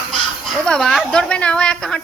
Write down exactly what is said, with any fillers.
ও বাবা ধরবে না, ও একা